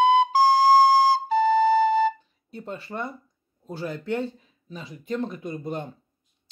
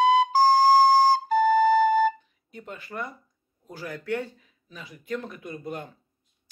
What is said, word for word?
И пошла уже опять наша тема, которая была